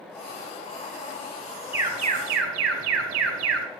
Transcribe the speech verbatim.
(no speech)